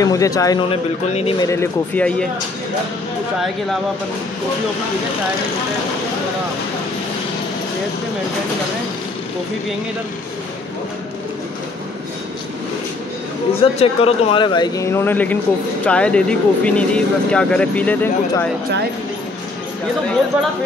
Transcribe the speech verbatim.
मुझे चाय इन्होंने बिल्कुल नहीं दी, मेरे लिए कॉफ़ी आई है। तो चाय के अलावा अपन कॉफ़ी वॉफ़ी पी लें, चाय नहीं पीते, सेहत पे मेंटेन कर रहे हैं। कॉफ़ी पियेंगे इधर। इज़्ज़त चेक करो तुम्हारे भाई की, इन्होंने लेकिन चाय दे दी, कॉफ़ी नहीं दी। बस क्या करें, पी लेते हैं कुछ चाय। चाय पी लेंगे। ये तो बहुत बड़ा